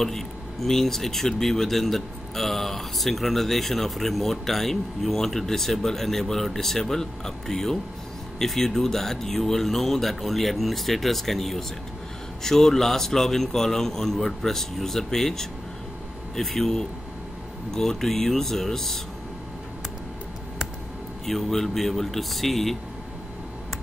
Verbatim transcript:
means it should be within the uh, synchronization of remote time. You want to disable, enable or disable, up to you. If you do that, you will know that only administrators can use it. Show last login column on WordPress user page. If you go to users, you will be able to see